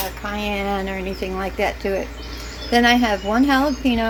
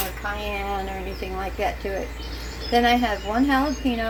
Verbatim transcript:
cayenne or anything like that to it. Then I have one jalapeno